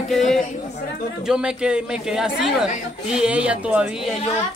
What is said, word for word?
quedé, yo me quedé, me quedé así, ¿va? Y ella todavía, yo